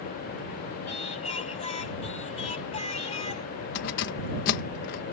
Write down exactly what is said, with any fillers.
(no speech)